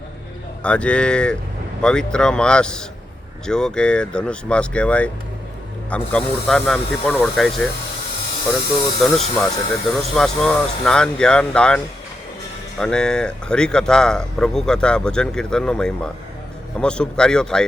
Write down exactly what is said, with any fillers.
આજે પવિત્ર માસ જેવો કે ધનુષ માસ કહેવાય, આમ કમૂરતા નામથી પણ ઓળખાય છે, પરંતુ ધનુષ માસ એટલે ધનુષ માસમાં સ્નાન, ધ્યાન, દાન અને હરિકથા, પ્રભુ કથા, ભજન કીર્તનનો મહિમા, આમાં શુભ કાર્યો થાય.